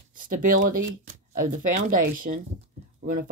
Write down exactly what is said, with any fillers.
stability of the foundation. We're going to